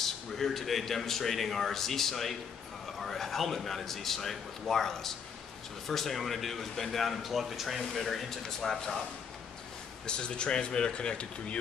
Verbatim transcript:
We're here today demonstrating our Z-Sight, uh, our helmet-mounted Z-Sight with wireless. So the first thing I'm going to do is bend down and plug the transmitter into this laptop. This is the transmitter connected through U S B.